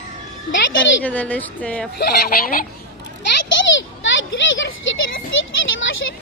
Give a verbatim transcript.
Deine delle ste a fare. Dai, devi, dai, Gregor, che te ne sticchi, ne mangi